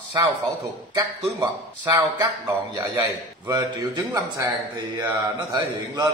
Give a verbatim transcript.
sau phẫu thuật cắt túi mật, sau cắt đoạn dạ dày. Về triệu chứng lâm sàng thì nó thể hiện lên